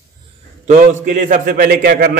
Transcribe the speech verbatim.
तो उसके लिए सबसे पहले क्या करना